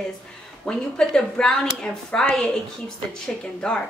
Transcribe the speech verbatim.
is when you put the brownie and fry it, it keeps the chicken dark.